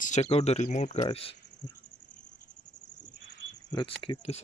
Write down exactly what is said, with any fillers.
Let's check out the remote, guys. Let's keep this